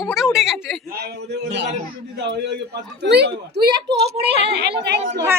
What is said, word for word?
উপরে উঠে গেছে তুই তুই একটু উপরে